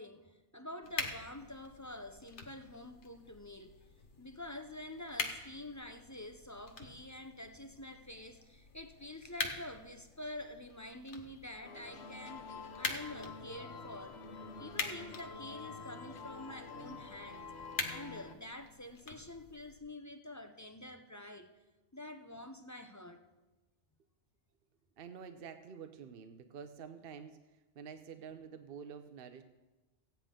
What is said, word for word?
about the warmth of a simple home cooked meal because when the steam rises softly and touches my face, it feels like a whisper reminding me that I can I am uh, cared for, even if the care is coming from my own hands. And uh, that sensation fills me with a tender pride that warms my heart. I know exactly what you mean because sometimes when I sit down with a bowl of nourish,